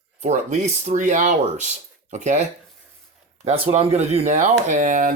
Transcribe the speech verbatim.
for at least three hours, okay? That's what I'm gonna do now, and